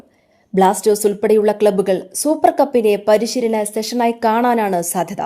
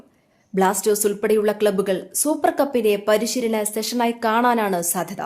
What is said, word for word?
Blasters ഉൾപ്പെടെയുള്ള ക്ലബ്ബുകൾ super കപ്പിനെ പരിശീലന സെഷനായി കാണാനാണ് സാധ്യത.